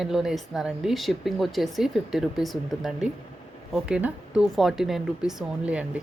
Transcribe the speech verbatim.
లోనే ఇస్తున్నారండి. షిప్పింగ్ వచ్చేసి ఫిఫ్టీ రూపీస్ ఉంటుందండి. ఓకేనా, two forty nine rupees only అండి.